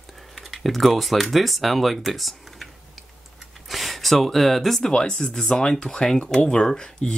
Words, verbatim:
It goes like this and like this. So uh, this device is designed to hang over